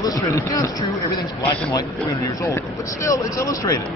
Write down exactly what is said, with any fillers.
illustrated. You know, it's true, everything's black and white and three hundred years old, but still, it's illustrated.